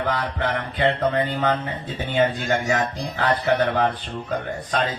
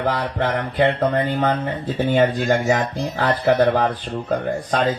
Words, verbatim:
दरबार प्रारंभ, खैर तो मैं नहीं मान रहे, जितनी अर्जी लग जाती है। आज का दरबार शुरू कर रहे हैं साढ़े